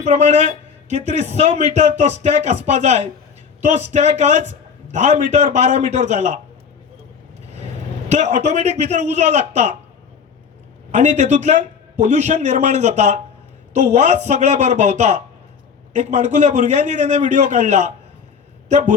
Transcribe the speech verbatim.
प्रमाणे कितरी स मीटर तो स्टॅक असपा जाय तो स्टॅक आज दहा मीटर बारा मीटर झाला तर ऑटोमॅटिक भितर उजो लागता आणि तेतूंतल्यान पोल्युशन निर्माण जाता तो वास सगळ्या भर भोंवता। एक माणकुल्या भुरग्यांनी तेणे व्हिडिओ काढला त्या